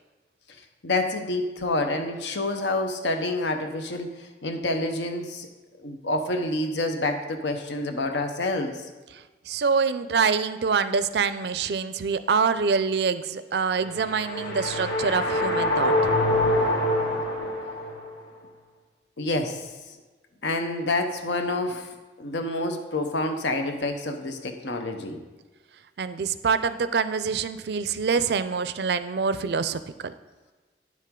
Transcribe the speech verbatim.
That's a deep thought, and it shows how studying artificial intelligence often leads us back to the questions about ourselves. So, in trying to understand machines, we are really ex- uh, examining the structure of human thought. Yes, and that's one of the most profound side effects of this technology. And this part of the conversation feels less emotional and more philosophical.